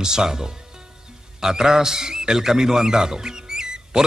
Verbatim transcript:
Atrás el camino andado.